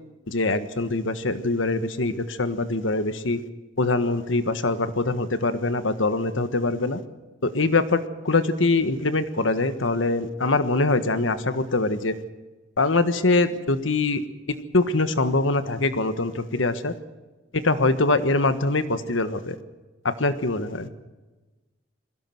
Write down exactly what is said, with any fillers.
যে একজন দুই পাশে দুইবারের বেশি ইলেকশন বা দুইবারের বেশি প্রধানমন্ত্রী বা সরকার প্রধান হতে পারবে না বা দলনেতা হতে পারবে না। তো এই ব্যাপারগুলো যদি ইমপ্লিমেন্ট করা যায় তাহলে আমার মনে হয় যে আমি আশা করতে পারি যে বাংলাদেশে যদি একটু ক্ষীণ সম্ভাবনা থাকে গণতন্ত্র ফিরে আসার, এটা হয়তো বা এর মাধ্যমেই পসিবল হবে। আপনার কি মনে হয়?